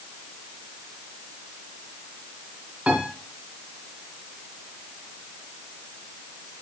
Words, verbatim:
(no speech)